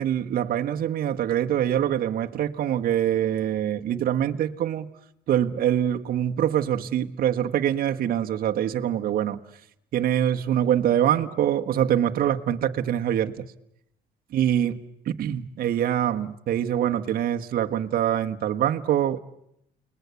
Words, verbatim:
en la página semi data crédito, ella lo que te muestra es como que literalmente es como, tú el, el- como un profesor, sí, profesor pequeño de finanzas, o sea, te dice como que, bueno, tienes una cuenta de banco, o sea, te muestra las cuentas que tienes abiertas. Y ella te dice, bueno, tienes la cuenta en tal banco,